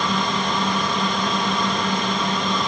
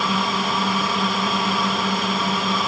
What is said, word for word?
(no speech)